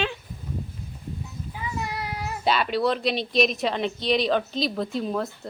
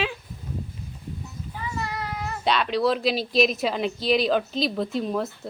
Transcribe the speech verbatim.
તો આપણી ઓર્ગેનિક કેરી છે અને કેરી આટલી બધી મસ્ત